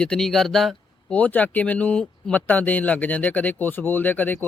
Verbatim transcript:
ਇੱਜ਼ਤ ਨਹੀਂ ਕਰਦਾ, ਉਹ ਚੱਕ ਕੇ ਮੈਨੂੰ ਮੱਤਾਂ ਦੇਣ ਲੱਗ ਜਾਂਦੇ, ਕਦੇ ਕੁਛ ਬੋਲਦੇ ਕਦੇ